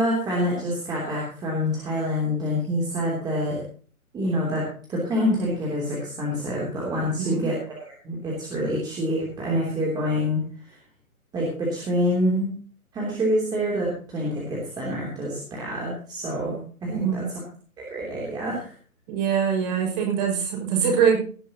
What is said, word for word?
I have a friend that just got back from Thailand, and he said that, you know, that the plane ticket is expensive, but once you get there, it's really cheap. And if you're going like between countries there, the plane tickets then aren't as bad. So I think that's a great idea. Yeah, yeah, I think that's that's a great